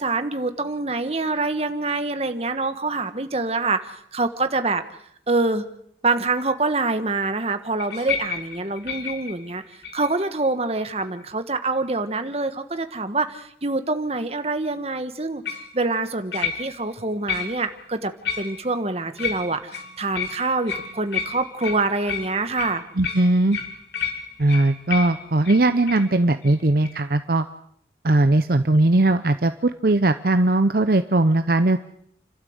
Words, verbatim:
ศาลอยู่ตรงไหนอะไรยังไงอะไรอย่างเงี้ย น้องเขาหาไม่เจออะค่ะ เขาก็จะแบบ เออ บางครั้งเขาก็ ไลน์ มานะคะ พอเราไม่ได้อ่าน อย่างเงี้ย เรายุ่ง ๆ อยู่ อย่างเงี้ย เขาก็จะโทรมาเลยค่ะ เหมือนเขาจะเอาเดี๋ยวนั้นเลย เขาก็จะถามว่า อยู่ตรงไหนอะไรยังไง ซึ่งเวลาส่วนใหญ่ที่เขาโทรมาเนี่ย ก็จะเป็นช่วงเวลาที่เราอะทานข้าวอยู่กับคนในครอบครัว อะไรอย่างเงี้ยค่ะ อือฮึ อ่า ก็ขออนุญาตแนะนำเป็นแบบนี้ดีไหมคะ? ก็ อ่า ในส่วนตรงนี้นี่เราอาจจะพูดคุยกับทางน้องเขาโดยตรงนะคะ เนื่อง